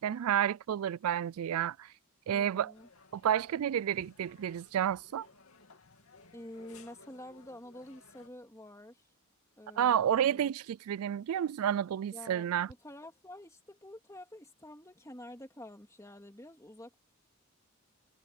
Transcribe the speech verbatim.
gerçekten harika olur bence ya. Ee, ba- Hmm. Başka nerelere gidebiliriz Cansu? Ee, mesela burada Anadolu Hisarı var. Aa, oraya da Ee, hiç gitmedim biliyor musun, Anadolu Yani Hisarı'na? bu taraflar işte bu taraflar İstanbul'da kenarda kalmış yerler. Biraz uzak